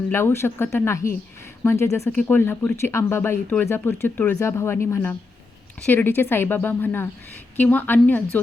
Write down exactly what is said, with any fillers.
लावू शकत नाही. म्हणजे जसं की कोल्हापूरची अंबाबाई, तुळजापूरची तुळजाभवानी म्हणा, शिर्डीचे साईबाबा म्हणा किंवा अन्य जो